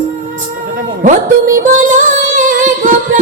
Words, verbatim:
ও তুমি বলো গো